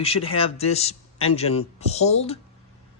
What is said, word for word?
We should have this engine pulled